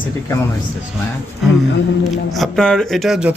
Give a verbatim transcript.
সেটি কেমন হয়েছে সোনা? আপনার এটা